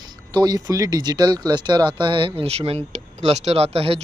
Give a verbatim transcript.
तो ये fully digital cluster आता है, इंस्ट्रूमेंट क्लस्टर आता है